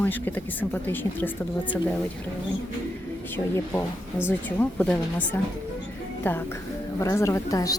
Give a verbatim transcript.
Мишки такі симпатичні, триста двадцять дев'ять гривень. Що є по взуттю, подивимося. Так, в резерві теж